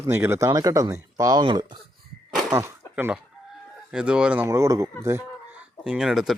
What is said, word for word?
നീക്കല്ലേ തണക്കട്ടെന്നേ പാവങ്ങൾ. ആ കണ്ടോ, ഇതുപോലെ നമ്മൾ കൊടുക്കും. ഇത് ഇങ്ങനെ എടുത്തിട്ട്